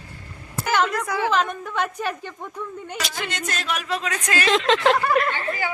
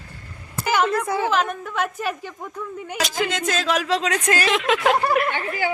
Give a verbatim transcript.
আমরা খুব আনন্দ পাচ্ছি আজকে প্রথম দিনেই শুনেছে গল্প করেছে